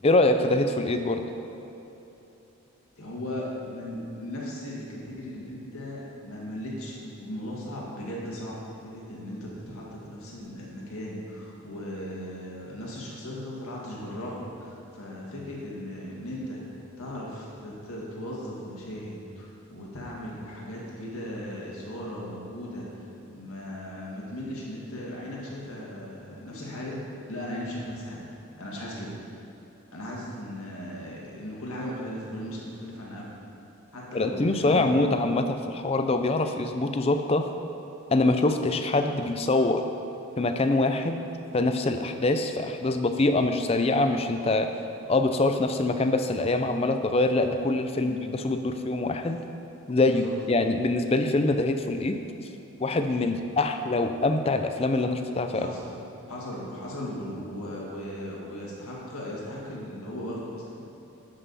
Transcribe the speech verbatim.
ايه رأيك في ده هيتفول ايد برضه؟ هو من نفس الكاتيجوري اللي انت ما ملتش الموضوع صعب بجد صعب فكرة ان انت تتحط في نفس المكان ونفس الشخصيات اللي انت مطلعتش براها. ففكرة ان ان انت تعرف ت- توظف مشاهد وتعمل حاجات كده إثارة موجودة، ما ما تملش ان انت عينك شايفة نفس الحاجة. لا انا عيني مش شايفة نفس الحاجة، انا مش عايز كده. انا عايز ان ان كل حاجة مختلفة، كل مشهد مختلف عن قبله حتى ترنتينو لو. صايع موت عامة في الحوار ده وبيعرف يظبطه ظابطة. أنا ما شفتش حد بيصور في مكان واحد في نفس الأحداث، في أحداث بطيئة مش سريعة، مش أنت أه بتصور في نفس المكان بس الأيام عمالة تتغير، لا ده كل الفيلم أحداثه بتدور في يوم واحد. زيه يعني بالنسبة لي فيلم ذا هيتفول إيت واحد من أحلى وأمتع الأفلام اللي أنا شفتها فعلا. حصل حصل حصل و... و... و... ويستحق يستحق ان هو واخده اصلا.